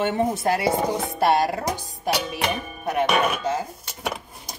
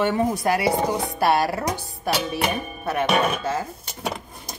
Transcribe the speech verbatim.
Podemos usar estos tarros también para guardar.